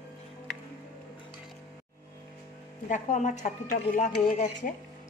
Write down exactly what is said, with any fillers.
দেখো আমার ছাতুটা গোলা হয়ে গেছে।